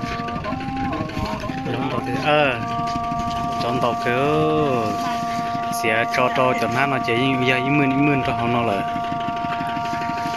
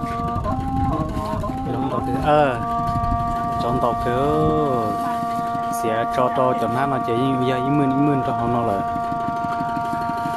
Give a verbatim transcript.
contoh thế ờ contoh cái sẽ cho cho cho nó nó chỉ như giờ như mươn mươn cho họ nó là